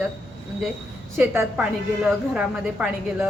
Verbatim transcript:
म्हणजे शेतात पाणी गेलं, घरामध्ये पाणी गेलं,